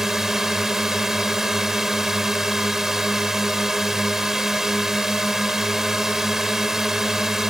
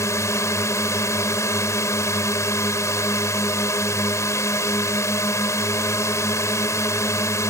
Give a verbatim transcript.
(no speech)